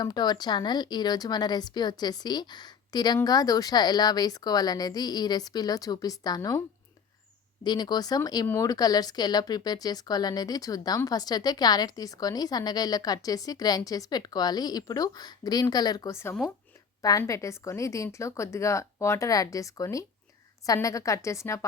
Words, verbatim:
Welcome to our channel. ఈరోజు మన recipe వచ్చేసి తిరంగా దోశ ఎలా వేసుకోవాలనేది ఈ రెసిపీలో చూపిస్తాను. దీనికోసం ఈ మూడు కలర్స్కి ఎలా ప్రిపేర్ చేసుకోవాలనేది చూద్దాం. ఫస్ట్ అయితే క్యారెట్ తీసుకొని సన్నగా ఇలా కట్ చేసి గ్రైండ్ చేసి పెట్టుకోవాలి. ఇప్పుడు గ్రీన్ కలర్ కోసము ప్యాన్ పెట్టేసుకొని దీంట్లో కొద్దిగా వాటర్ యాడ్ చేసుకొని సన్నగా కట్ చేసిన